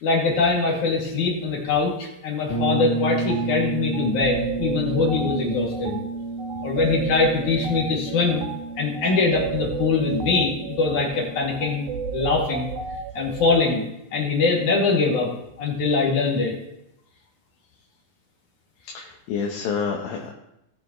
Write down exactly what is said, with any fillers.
like the time I fell asleep on the couch and my father quietly carried me to bed even though he was exhausted, or when he tried to teach me to swim and ended up in the pool with me because I kept panicking, laughing, and falling, and he ne- never gave up until I learned it. Yes, uh,